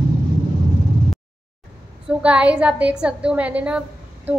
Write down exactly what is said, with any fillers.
so guys आप देख सकते हो मैंने ना